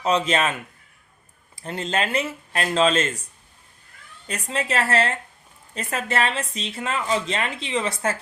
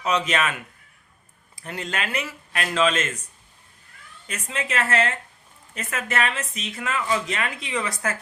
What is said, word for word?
और ज्ञान यानी लर्निंग एंड नॉलेज। इसमें क्या है, इस अध्याय में सीखना और ज्ञान की व्यवस्था